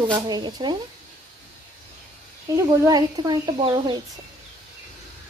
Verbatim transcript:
রোগা হয়ে গেছে, তাই না? এই যে গোলু আগের থেকে অনেকটা বড় হয়েছে।